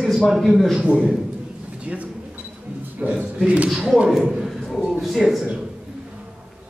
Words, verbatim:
В спортивной школе. В детской? Да, три. В школе, в секциях.